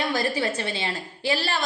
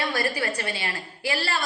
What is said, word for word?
വരുത്തി വെച്ചവനെയാണ്. എല്ലാവരും